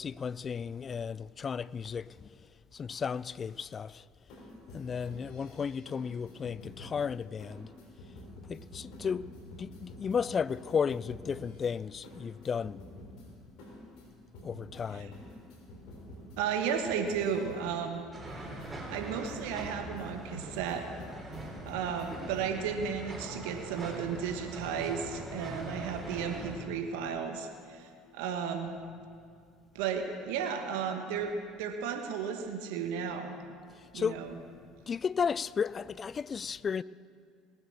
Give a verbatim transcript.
sequencing and electronic music, some soundscape stuff. And then at one point you told me you were playing guitar in a band. Like, so you must have recordings of different things you've done over time. Uh, yes, I do. Um, I mostly I have them on cassette, um, but I did manage to get some of them digitized, and I have the M P three files. Um, but yeah, um, they're they're fun to listen to now. So, you know? Do you get that experience? Like I get this experience